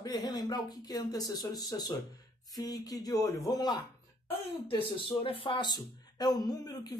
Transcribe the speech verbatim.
relembrar o que é antecessor e sucessor. Fique de olho. Vamos lá. Antecessor é fácil. É o número que